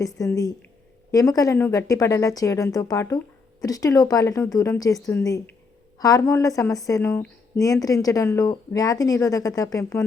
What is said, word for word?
పుట్టిస్తుంది. ఎముకలను గట్టిపడేలా చేయడంతో పాటు దృష్టి లోపాలను దూరం చేస్తుంది. హార్మోన్ల సమస్యను నియంత్రించడంలో, వ్యాధి నిరోధకత పెంపొందించడంలో